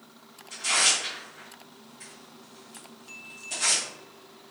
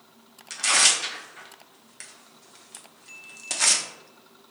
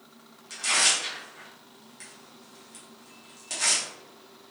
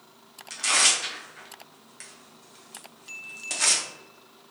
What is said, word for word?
(no speech)